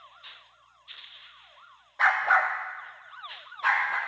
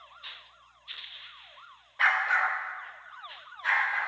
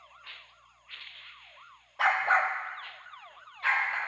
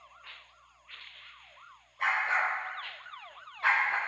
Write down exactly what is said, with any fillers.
(no speech)